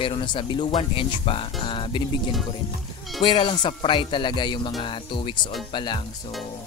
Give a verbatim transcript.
pero nasa below one inch pa, uh, binibigyan ko rin. Pwera lang sa fry talaga yung mga two weeks old pa lang. So